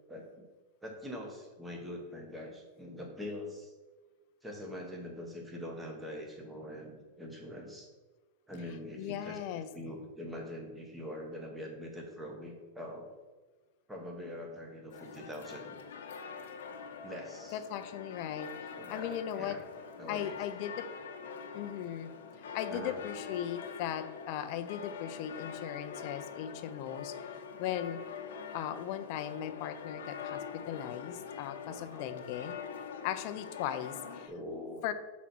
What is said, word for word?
But but you know, my good, my gosh, the bills. Just imagine the bills if you don't have the H M O and insurance. I mean, if you just if Yes. you imagine if you are gonna be admitted for a week, uh, probably around thirty to fifty thousand less. That's actually right. I mean, you know what? Yeah, I so I did the hmm I did uh, appreciate that. Uh, I did appreciate insurances, H M Os, when uh, one time my partner got hospitalized because of dengue. Actually, twice. so for